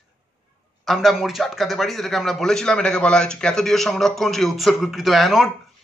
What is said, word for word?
আমরা মরিচ আটকাতে পারি, যেটাকে আমরা বলেছিলাম, এটাকে বলা হচ্ছে ক্যাথোডীয় সংরক্ষণ, সেই উৎসর্গীকৃত অ্যানোড।